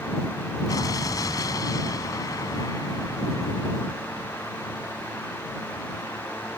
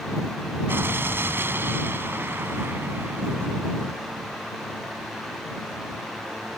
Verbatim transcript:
(no speech)